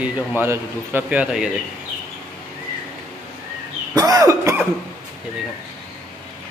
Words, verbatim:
ये जो हमारा जो दूसरा प्यार है, ये देखें ये देखें